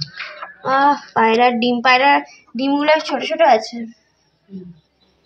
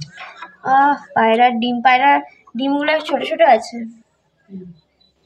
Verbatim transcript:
আহ পায়রার ডিম, পায়রার ডিমগুলো ছোট ছোট আছে।